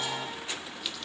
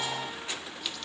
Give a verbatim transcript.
(no speech)